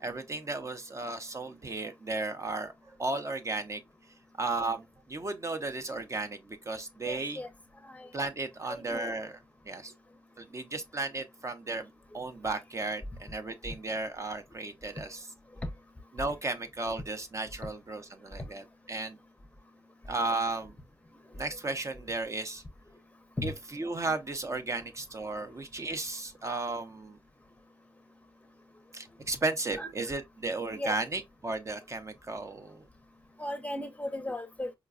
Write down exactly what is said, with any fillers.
Everything that was uh, sold here there are all organic. Um, you would know that it's organic because Yes, they yes, I plant it I on know. their, yes, they just plant it from their own backyard, and everything there are created as no chemical, just natural growth, something like that. And um, next question there is, if you have this organic store, which is um expensive, is it the Yes, organic or the chemical? organic food is also